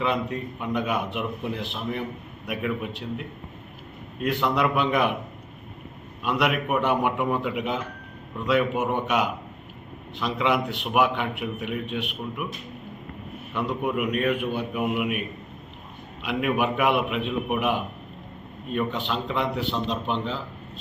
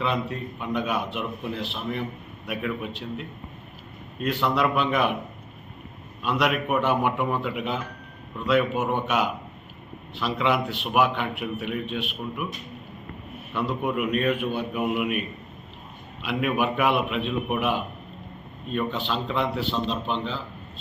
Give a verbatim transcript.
సంక్రాంతి పండగ జరుపుకునే సమయం దగ్గరకు వచ్చింది. ఈ సందర్భంగా అందరికి కూడా మొట్టమొదటిగా హృదయపూర్వక సంక్రాంతి శుభాకాంక్షలు తెలియజేసుకుంటూ కందుకూరు నియోజకవర్గంలోని అన్ని వర్గాల ప్రజలు కూడా ఈ యొక్క సంక్రాంతి సందర్భంగా